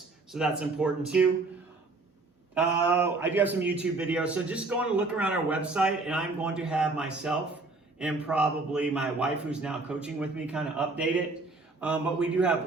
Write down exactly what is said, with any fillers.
So that's important too. Uh, I do have some YouTube videos, so just go and look around our website, and I'm going to have myself and probably my wife, who's now coaching with me, kind of update it. Um, but we do have